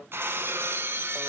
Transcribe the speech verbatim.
(no speech)